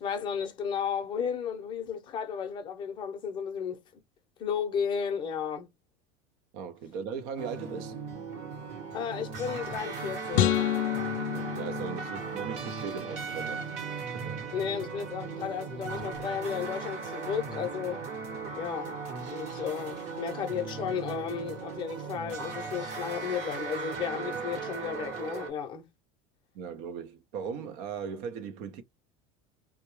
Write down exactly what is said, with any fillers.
Ich weiß noch nicht genau, wohin und wie es mich treibt, aber ich werde auf jeden Fall ein bisschen so ein bisschen im Flow gehen, ja. Ah, okay. Da darf ich fragen, wie alt du bist? Äh, ich bin dreiundvierzig. Ja, ist noch nicht, noch nicht zu spät im Alter. Nee, ich bin jetzt auch gerade erst wieder manchmal freier wieder in Deutschland zurück, also ja. Und äh, merke halt jetzt schon, ähm, auf jeden Fall, dass ich nicht lange hier bin. Also ich wäre am liebsten jetzt schon wieder weg, ne? Ja. Ja, glaube ich. Warum? Äh, gefällt dir die Politik